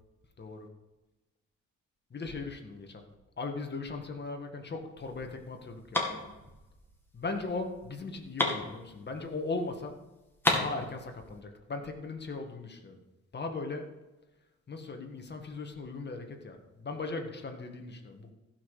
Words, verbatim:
Doğru. Bir de şey düşündüm geçen. Abi biz dövüş antrenmanı yaparken çok torbaya tekme atıyorduk ya. Bence o bizim için iyi oldu. Bence o olmasa daha erken sakatlanacaktık. Ben tekmenin şey olduğunu düşünüyorum. Daha böyle nasıl söyleyeyim, insan fizyolojisine uygun bir hareket yani. Ben bacağı güçlendirdiğini düşünüyorum. Bu